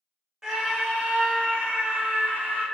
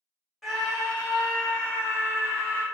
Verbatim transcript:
(no speech)